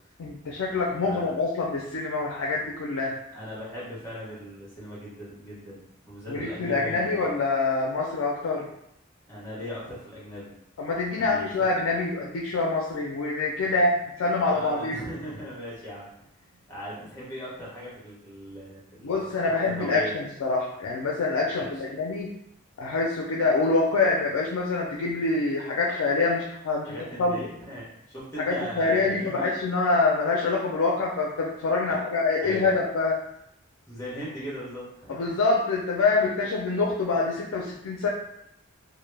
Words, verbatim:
انت شكلك مغرم اصلا بالسينما والحاجات دي كلها. انا بحب فعلا السينما جدا جدا، وبالذات وليك في الاجنبي. الاجنبي ولا مصري اكتر؟ انا ليا اكتر في الاجنبي. اما تديني يا عم شويه يعني. اجنبي واديك شويه مصري وكده يعني نسلم على خلاص. بعضينا. ماشي يا عم. عاد بتحب ايه اكتر حاجه في ال في ال في بص انا الافلام بحب الاكشن النوعيه؟ الصراحه، يعني مثلا الاكشن في اكشن. الاجنبي احسه كده والواقعي، ما يبقاش مثلا تجيب لي حاجات خياليه مش مش حاجات من هتحصل. دي. شفت انت؟ الحاجات الخياليه دي بحس انها ملهاش علاقه بالواقع، فانت بتتفرجني على حاجه ايه ايوه، الهدف بقى؟ زي الهند كده بالظبط. بالظبط، انت بقى بيكتشف ان اخته بعد ستة وستين سنه.